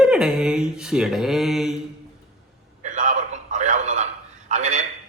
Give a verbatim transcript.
എല്ലാവർക്കും അറിയാവുന്നതാണ്. അങ്ങനെ